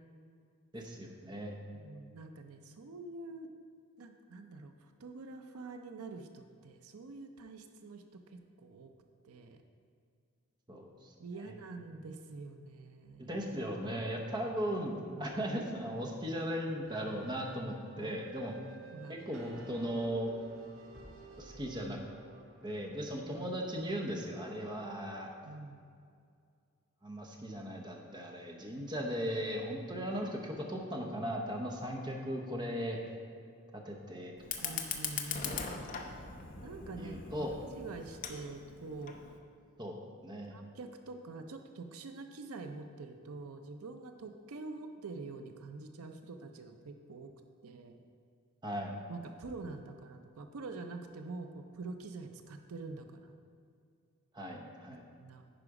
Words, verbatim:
ですよね。なんかね、そういう、な、なんだろう、フォトグラファーになる人って、そういう体質の人結構多くて、そうです嫌なね。んですよね。ですよね。いや、多分、あやさんお好きじゃないんだろうなと思って、でも、そうなんだ。結構僕その、好きじゃなくて、で、その友達に言うんですよ。あれは、うん。あんま好きじゃない。だってあれ、神社で、本当にあの人許可取ったのかなって、あんな三脚これ立ててとかうん。なんかね、言うと、勘違いして、こう、そうですね。三脚とか、ちょっと特殊な機材持ってると、自分が特権を持ってるように感じちゃう人たちが結構多くて、はい。なんかプロなんだからとか、プロじゃなくても、こうプロ機材使ってるんだから、はい。はい。みんな。